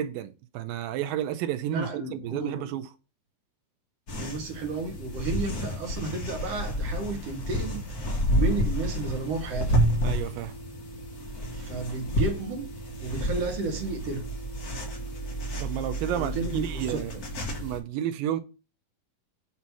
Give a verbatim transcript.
جدا، فانا اي حاجه لاسر ياسين لا مسلسل بالذات بحب هو اشوفه. هو ممثل حلو قوي، وهي بقى اصلا هتبدا بقى تحاول تنتقم من الناس اللي ظلموها في حياتها، ايوه فاهم. فبتجيبهم وبتخلي آسر ياسين يقتلهم طب ما لو كده ما وتنهي تجيلي القصه. ما تجيلي في يوم